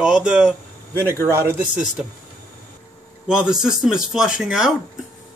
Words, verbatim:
all the vinegar out of the system. While the system is flushing out,